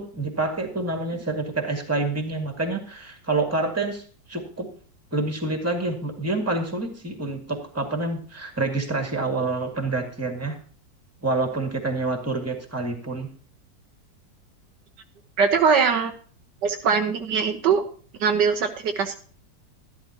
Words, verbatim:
dipakai tuh namanya sertifikat ice climbing ya. Makanya kalau kartens cukup lebih sulit lagi ya. Dia yang paling sulit sih untuk apa namanya registrasi awal pendakian ya. Walaupun kita nyewa tour guide sekalipun. Berarti kalau yang ice climbing-nya itu ngambil sertifikasi